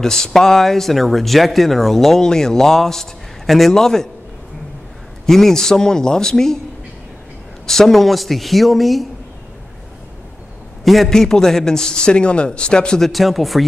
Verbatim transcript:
despised and are rejected and are lonely and lost, and they love it. You mean someone loves me? Someone wants to heal me? You had people that had been sitting on the steps of the temple for years.